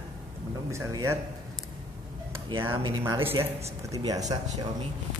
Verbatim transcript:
Teman-teman bisa lihat ya minimalis ya seperti biasa Xiaomi.